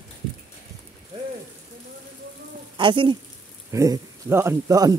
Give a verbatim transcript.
À sini. Lon, lon.